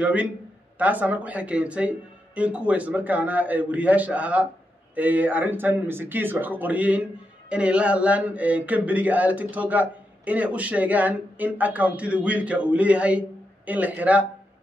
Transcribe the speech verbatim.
يوين تاس أمرك حكينتي إن كويس مرك أنا ورياش أها أرنتن مسكيس وحكو قريين إن الله لان كم بنيجي على تيك توك إن أشجعن إن أكاونتي ذا ويل كأولي هاي إن الحراء